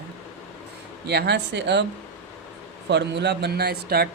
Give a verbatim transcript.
यहाँ से अब फॉर्मूला बनना स्टार्ट